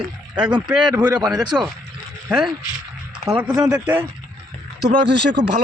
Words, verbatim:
একদম পেট ভরে পানি দেখছো, হ্যাঁ ভালো লাগতেছে না দেখতে? তোমরা সে খুব ভালো